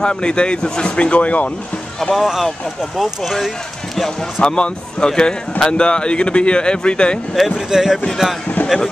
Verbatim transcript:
How many days has this been going on? About uh, a, a month already. Yeah, a month. A month, okay. Yeah. And uh, are you going to be here every day? Every day, every night. Every